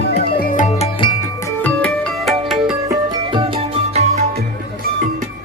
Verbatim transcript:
(no speech)